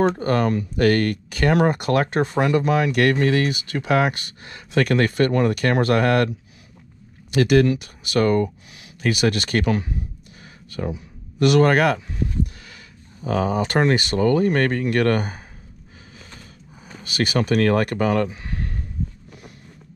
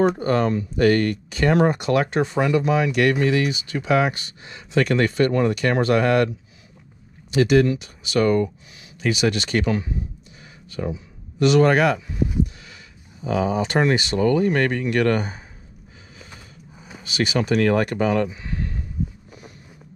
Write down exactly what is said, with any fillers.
Um, a camera collector friend of mine gave me these two packs, thinking they fit one of the cameras I had. It didn't, so he said just keep them. So this is what I got. Uh, I'll turn these slowly. Maybe you can get a see something you like about it.